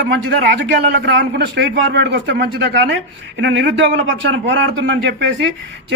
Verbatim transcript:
మంచిదా, రాజకీయాలలోకి రానుకుంటే స్ట్రైట్ ఫార్వర్డ్కి వస్తే మంచిదా, కానీ ఈయన నిరుద్యోగుల పక్షాన పోరాడుతుందని చెప్పేసి